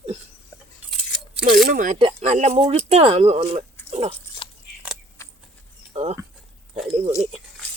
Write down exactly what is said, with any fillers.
മണ്ണ് മാറ്റാം. നല്ല മുഴുത്തതാന്ന് തോന്നുന്നു. അടിപൊളി.